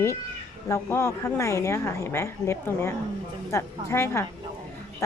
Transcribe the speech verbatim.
นี้แล้วก็ข้างในเนี้ยค่ะเห็นไหมเล็บตรงเนี้ยแต่ใช่ค่ะ